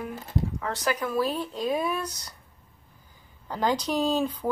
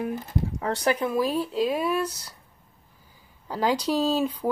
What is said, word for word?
Our second weight is a nineteen forty.